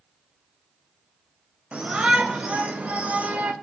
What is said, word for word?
(no speech)